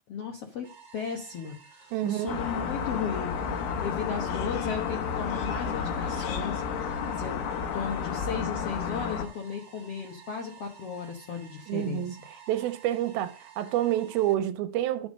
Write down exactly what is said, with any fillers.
Nossa, foi péssima. O Uhum. sono muito ruim devido às dores. Aí eu tenho que tomar mais medicações. Se eu tomo de seis em seis horas, eu tomei com menos, quase quatro horas só de Uhum. diferença. Deixa eu te perguntar, atualmente hoje, tu tem algum,